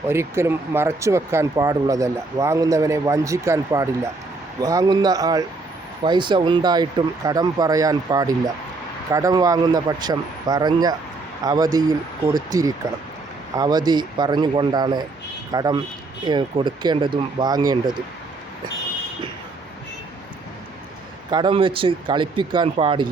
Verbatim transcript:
ഒരിക്കലും മറച്ചു വെക്കാൻ പാടുള്ളതല്ല. വാങ്ങുന്നവനെ വഞ്ചിക്കാൻ പാടില്ല. വാങ്ങുന്ന ആൾ പൈസ ഉണ്ടായിട്ടും കടം പറയാൻ പാടില്ല. കടം വാങ്ങുന്ന പക്ഷം പറഞ്ഞ അവധിയിൽ കൊടുത്തിരിക്കണം. അവധി പറഞ്ഞുകൊണ്ടാണ് കടം കൊടുക്കേണ്ടതും വാങ്ങേണ്ടതും. കടം വെച്ച് കളിപ്പിക്കാൻ പാടില്ല.